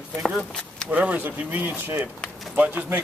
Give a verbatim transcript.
Finger, whatever is a convenient shape, but just make